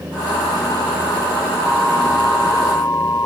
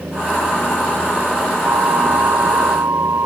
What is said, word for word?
(no speech)